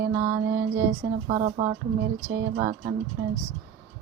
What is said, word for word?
నా నేను చేసిన పొరపాటు మీరు చేయబాకండి ఫ్రెండ్స్.